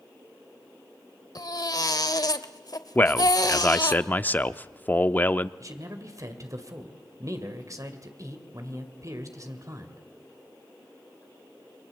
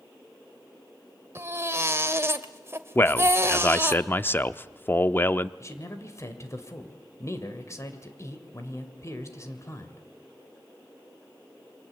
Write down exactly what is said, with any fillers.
Well, as I said myself, fall well and... He should never be fed to the full, neither excited to eat when he appears disinclined.